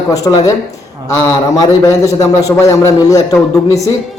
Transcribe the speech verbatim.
কষ্ট লাগে। আর আমার এই ভাইদের সাথে আমরা সবাই আমরা মিলে একটা উদ্যোগ নিছি,